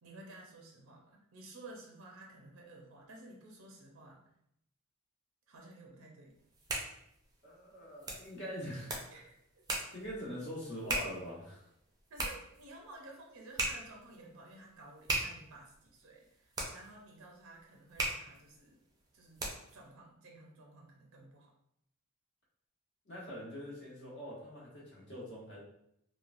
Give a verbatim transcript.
你会跟他说实话吗？你说了实话，他可能会恶化，但是你不说实话，好像又不太对。呃，应该应该只能说实话了吧？可是你要冒一个风险，就是他的状况也很不好，因为他高龄，他已经八十几岁，然后你告诉他，可能会让他就是就是状况健康状况可能更不好。那可能就是先说哦，他们还在抢救中，还